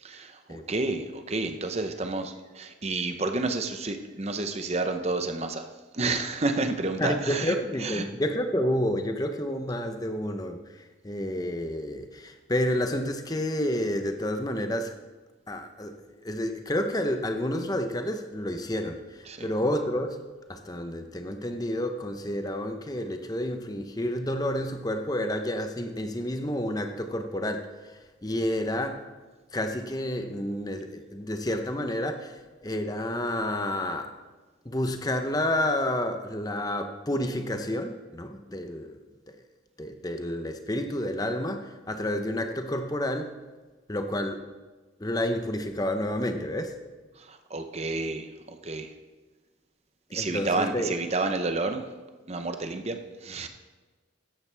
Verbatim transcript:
Ok, ok, entonces estamos... ¿Y por qué no se, suici- no se suicidaron todos en masa? Pregunta. Yo creo que, yo creo que hubo, yo creo que hubo más de uno. Eh, pero el asunto es que, de todas maneras, ah, ah, es de- creo que al- algunos radicales lo hicieron, Sí. pero otros, hasta donde tengo entendido, consideraban que el hecho de infligir dolor en su cuerpo era ya así- en sí mismo un acto corporal. Y era casi que, mm, de de cierta manera, era buscar la, la purificación, ¿no? del, de- de- del espíritu, del alma, a través de un acto corporal, lo cual la impurificaba nuevamente, ¿ves? Ok, ok. ¿Y si Entonces, evitaban, y si de, evitaban el dolor? ¿Una muerte limpia?